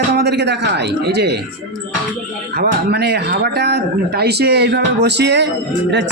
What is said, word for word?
তোমাদেরকে দেখাই। এই যে হাওয়া মানে হাওয়াটা টাইসে এইভাবে বসিয়ে এটা